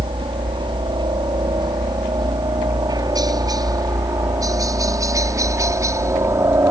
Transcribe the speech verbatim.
(no speech)